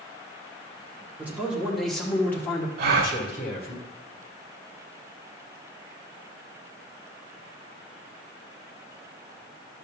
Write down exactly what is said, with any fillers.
But suppose one day someone were to find a potsherd here from...